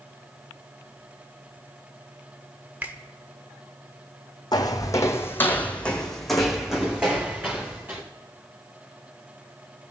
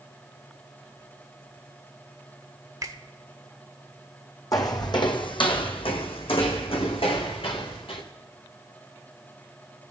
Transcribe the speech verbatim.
(no speech)